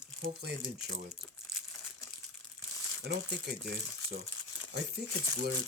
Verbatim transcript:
hopefully I didn't show it. I don't think I did, so I think it's blurred.